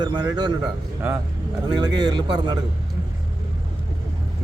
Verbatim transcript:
മരമായിട്ട് വന്നിട്ടാ നിങ്ങളെ കയറിൽ പറഞ്ഞു നടക്കും.